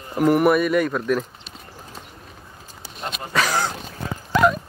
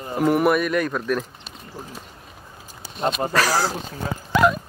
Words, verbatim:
ਮੂਮਾ ਜੇ ਲਿਆਈ ਫਿਰਦੇ ਨੇ ਆਪਾਂ ਤਾਂ ਪੁੱਛਾਂਗਾ